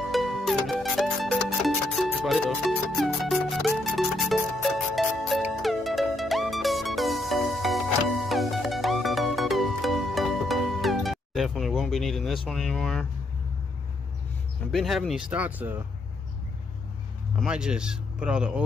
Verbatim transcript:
Balik oh. Definitely won't be needing this one anymore. I've been having these thoughts though. I might just put all the oil